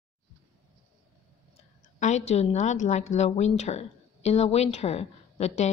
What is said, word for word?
I do not like the winter. In the winter, the day